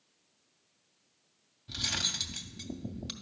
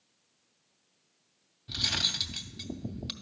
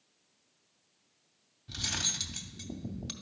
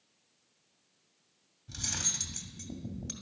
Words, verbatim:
(no speech)